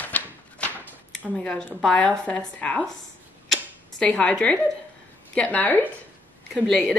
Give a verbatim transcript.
Oh my gosh, buy our first house, stay hydrated, get married, completed.